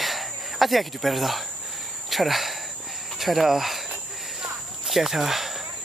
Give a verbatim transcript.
I think I could do better though. Try to, try to uh, get uh,